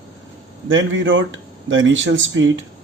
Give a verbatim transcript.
Then we wrote the initial speed